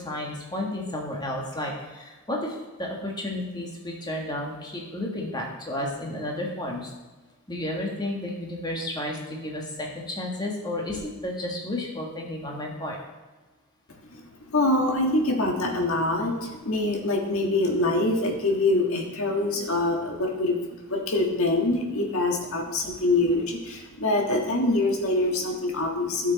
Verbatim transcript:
signs pointing somewhere else. Like, what if the opportunities we turn down keep looping back to us in another forms? Do you ever think the universe tries to give us second chances, or is it that just wishful thinking on my part? Oh, I think about that a lot. May like maybe life that give you echoes of what would have, what could have been. You passed up something huge, but then years later, something obvious